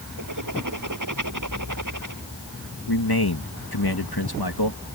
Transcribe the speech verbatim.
Remain, commanded Prince Michael.